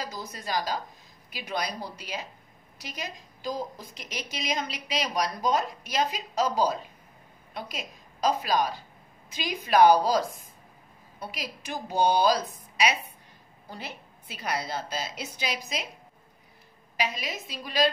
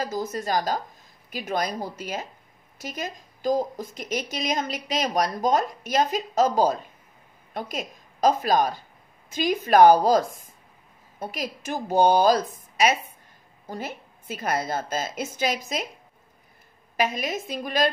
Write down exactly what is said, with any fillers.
दो से ज्यादा की ड्राइंग होती है, ठीक है, तो उसके एक के लिए हम लिखते हैं वन बॉल या फिर a ball, okay, a flower, three flowers, okay, two balls, S उन्हें सिखाया जाता है। इस टाइप से पहले सिंगुलर